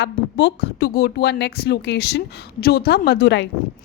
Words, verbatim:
book to go to our next location, Jodha Madurai.